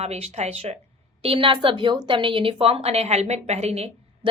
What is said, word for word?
સમાવેશ થાય છે। ટીમના સભ્યો તેમને યુનિફોર્મ અને હેલ્મેટ પહેરીને